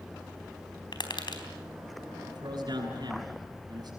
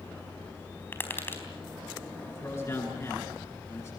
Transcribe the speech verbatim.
Close down the hatch.